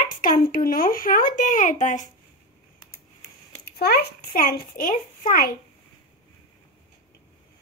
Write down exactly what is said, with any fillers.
Let's come to know how they help us. First sense is sight.